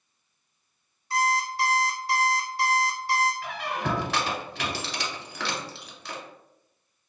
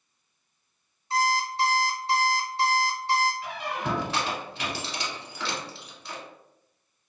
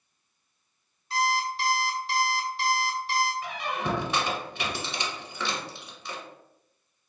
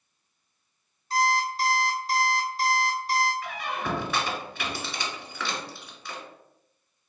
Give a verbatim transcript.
(no speech)